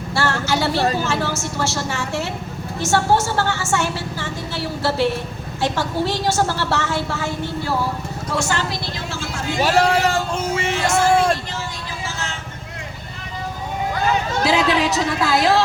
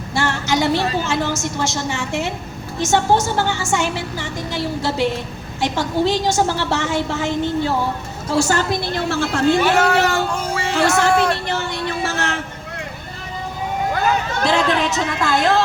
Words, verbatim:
na alamin kung ano ang sitwasyon natin. Isa po sa mga assignment natin ngayong gabi ay pag-uwi nyo sa mga bahay-bahay ninyo, kausapin ninyo mga pamilya ninyo, kausapin ninyo ang inyong mga dire-diretso na tayo.